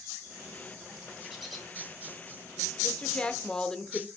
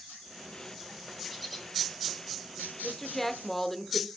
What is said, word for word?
Mister Jack Maldon could